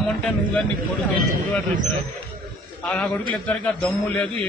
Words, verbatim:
అంటే నువ్వు కానీ నీకు కొడుకు గురువారు ఇద్దరు ఆ నా కొడుకులు ఇద్దరికి ఆ దమ్ము లేదు.